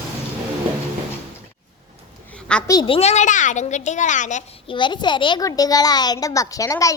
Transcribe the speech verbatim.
അപ്പം ഇത് ഞങ്ങളുടെ ആടുംകുട്ടികളാണ്. ഇവർ ചെറിയ കുട്ടികളായതുകൊണ്ട് ഭക്ഷണം കഴി